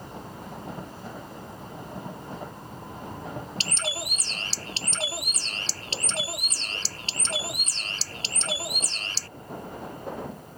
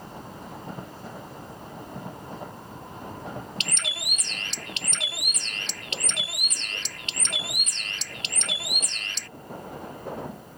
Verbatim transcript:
(no speech)